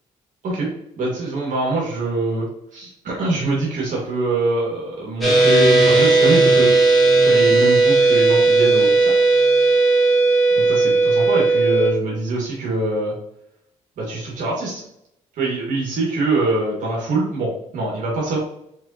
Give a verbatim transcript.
OK. Bah, tu sais, bon, bah, moi, je je me dis que ça peut, heu, montrer enfin, déjà, cette année, c'est que tu as les mêmes groupes que les gens qui viennent au cercle. Donc ça, c'est plutôt sympa et puis, heu, je me disais aussi que, heu, bah, tu soutiens l'artiste. Tu vois, il lui, il sait que, heu, dans la foule bon, non, il va pas se